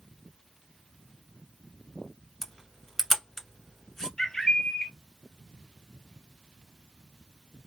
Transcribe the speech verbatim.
(no speech)